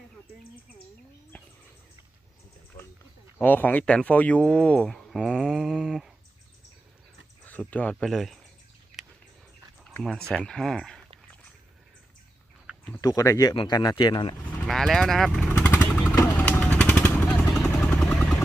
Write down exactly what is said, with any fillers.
อ๋อของอีแตน for you อ๋อสุดยอดไปเลยประมาณแสนห้าตู้ก็ได้เยอะเหมือนกันนะเจนเราเนี่ยมาแล้วนะครับ